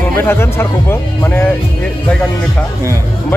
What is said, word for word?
मोनबाय थागोन सारखौबो माने बे जायगानिनोखा